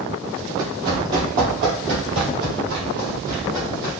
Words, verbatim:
(no speech)